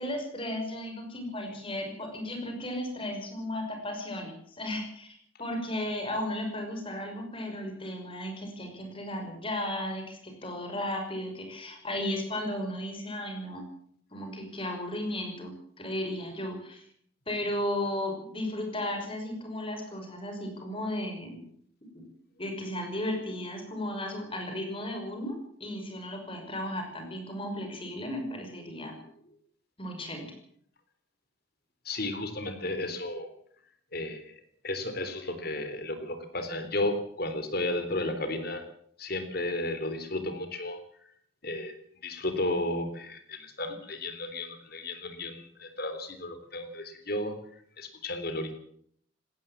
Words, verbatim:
El estrés, yo digo que en cualquier, po- yo creo que el estrés es un matapasiones, porque a uno le puede gustar algo, pero el tema de que es que hay que entregarlo ya, de que es que todo rápido, que ahí es cuando uno dice, ay no, como que qué aburrimiento, creería yo, pero disfrutarse así como las cosas, así como de, de que sean divertidas, como a su- al ritmo de uno, y si uno lo puede trabajar también como flexible, me parecería muy chévere. Sí, justamente eso, eh, eso, eso es lo que, lo, lo que pasa. Yo cuando estoy adentro de la cabina siempre lo disfruto mucho, eh, disfruto de, el estar leyendo el guión, leyendo el guión eh, traducido, lo que tengo que decir yo, escuchando el original